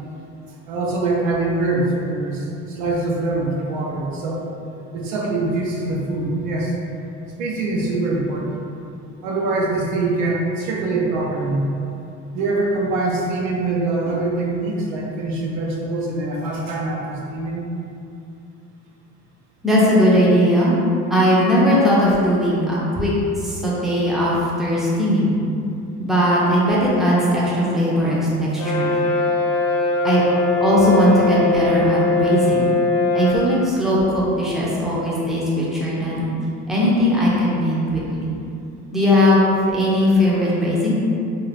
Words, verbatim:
I also like adding herbs or s- slices of lemon to the water. It's, sub- it subtly reduces the food. Yes, spacing is super important. Otherwise, the steam can't circulate properly. Do you ever combine steaming with uh, other techniques like finishing vegetables in a hot pan after steaming? That's a good idea. I've never thought of doing a quick saute after steaming, but I bet it adds extra flavor and texture. I also want to get better at braising. I feel like slow cooked dishes always taste richer than anything I can make quickly. Do you have any favorite braising?